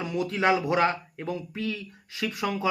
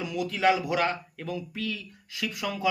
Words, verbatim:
মতিলাল ভোরা এবং পি শিবশঙ্কর